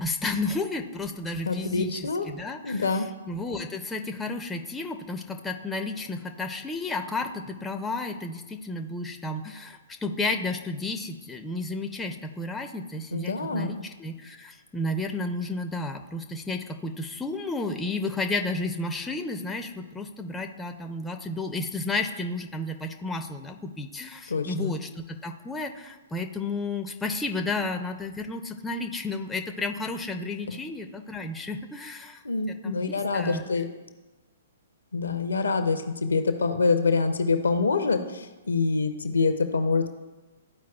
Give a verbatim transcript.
остановит просто даже физически, Конечно, да. да. Вот, это, кстати, хорошая тема, потому что как-то от наличных отошли, а карта, ты права, это действительно будешь там что пять, да что десять, э, не замечаешь такой разницы. Если взять вот Да. наличные, наверно, нужно, да, просто снять какую-то сумму и, выходя даже из машины, знаешь, вот просто брать, да, там двадцать долл если ты знаешь, что те нужно там, не знаю, пачку масла, да, купить. Точно. Вот, что-то такое. Поэтому спасибо, да, надо вернуться к наличным. Это прям хорошее ограничение, как раньше. У тя М, там ну, я есть, рада, да? что и Да, я рада, если тебе это пом этот вариант тебе поможет, и тебе это поможет